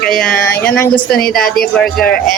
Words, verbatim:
Kaya yan ang gusto ni Daddy, burger